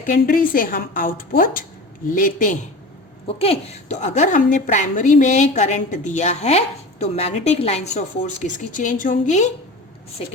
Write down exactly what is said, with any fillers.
Secondary से हम output लेते हैं। ओके, तो अगर हमने प्राइमरी में करंट दिया है तो मैग्नेटिक लाइंस ऑफ फोर्स किसकी चेंज होंगी,